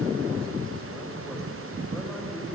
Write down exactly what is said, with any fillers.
(no speech)